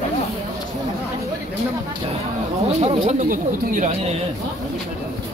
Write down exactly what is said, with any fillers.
사람 찾는 것도 보통 일 아니네.